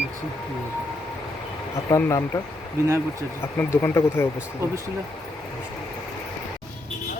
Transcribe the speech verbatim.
আপনার নামটা? বিনয় ভট্টাচার্য। আপনার দোকানটা কোথায় অবস্থিত? অবস্থিত